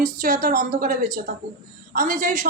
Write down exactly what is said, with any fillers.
নিশ্চয়তার অন্ধকারে বেঁচে থাকুক। আমি চাই